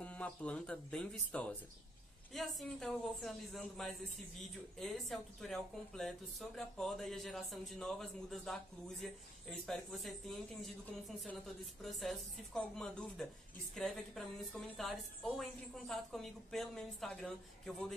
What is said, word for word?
como uma planta bem vistosa. E assim então eu vou finalizando mais esse vídeo. Esse é o tutorial completo sobre a poda e a geração de novas mudas da Clusia. Eu espero que você tenha entendido como funciona todo esse processo. Se ficou alguma dúvida, escreve aqui pra mim nos comentários ou entre em contato comigo pelo meu Instagram, que eu vou